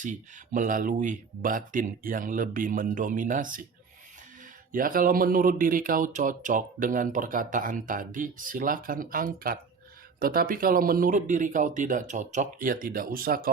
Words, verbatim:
melalui batin yang lebih mendominasi. Ya, kalau menurut diri kau cocok dengan perkataan tadi, silakan angkat. Tetapi kalau menurut diri kau tidak cocok, ya tidak usah kau